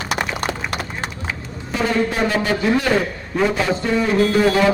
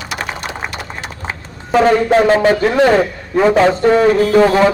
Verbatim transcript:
ರಹಿತ ನಮ್ಮ ಜಿಲ್ಲೆ ಇವತ್ತು ಅಷ್ಟೇ ಹಿಂದೆ ಹೋಗುವಂತ